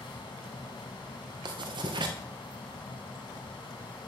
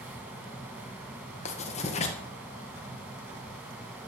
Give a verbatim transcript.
(no speech)